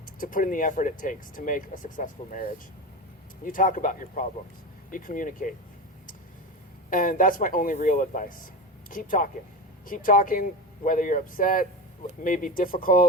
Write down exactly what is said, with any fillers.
to put in the effort it takes to make a successful marriage. You talk about your problems. You communicate. And that's my only real advice. Keep talking. Keep talking, whether you're upset, maybe difficult.